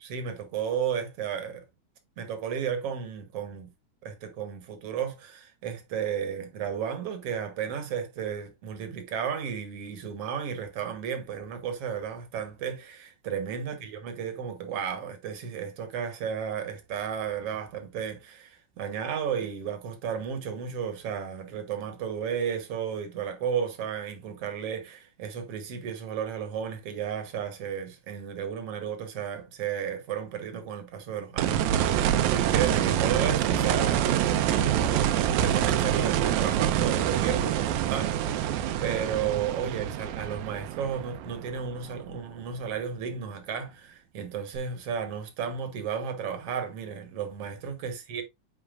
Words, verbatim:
Sí, me tocó, este, eh, me tocó lidiar con, con, este, con futuros este, graduandos que apenas este, multiplicaban y, y sumaban y restaban bien, pues era una cosa de verdad bastante tremenda que yo me quedé como que, wow, este, sí- esto acá se ha- está de verdad bastante dañado y va a costar mucho, mucho, o sea, retomar todo eso y toda la cosa, inculcarle esos principios, esos valores a los jóvenes que ya, o sea, se, en, de alguna manera u otra se, se fueron perdiendo con el paso de los años. Y créeme que todo eso, o sea, pero, oye, el sal- a los maestros no, no tienen unos, sal- unos salarios dignos acá y entonces, o sea, no están motivados a trabajar. Mire, los maestros que sí.